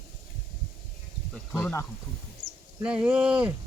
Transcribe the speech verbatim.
થોડું નાખો થોડું લે એ